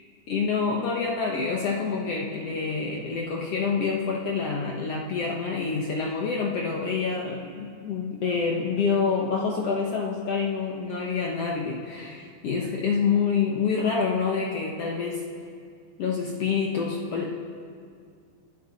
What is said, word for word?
y no no había nadie, o sea, como que le le cogieron bien fuerte la la pierna y se la movieron, pero ella, mm, eh, vio bajó su cabeza a buscar y no no había nadie. Y es es muy muy raro, ¿no? De que tal vez los espíritus o